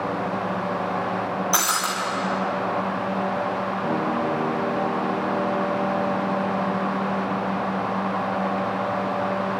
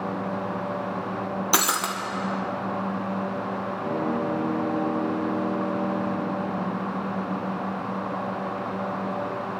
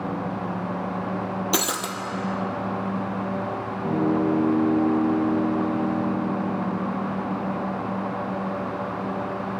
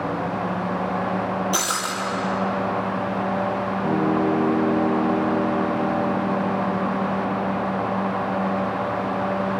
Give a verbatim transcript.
(no speech)